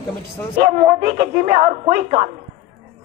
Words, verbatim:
ये मोदी के जिम्मे और कोई काम नहीं।